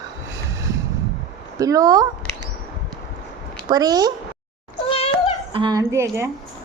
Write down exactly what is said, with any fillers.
पिलू परी हां दे ग